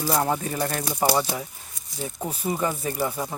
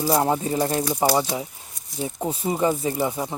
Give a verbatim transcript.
আমাদের এলাকায় এগুলো পাওয়া যায়, যে কচু গাছ যেগুলো আছে আপনার